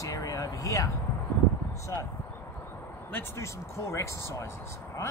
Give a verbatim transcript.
area over here. So let's do some core exercises, all right?